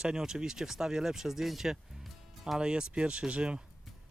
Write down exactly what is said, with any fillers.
Oczywiście wstawię lepsze zdjęcie, ale jest pierwszy Rzym